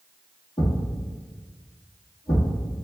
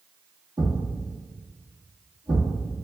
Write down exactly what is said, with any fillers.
(no speech)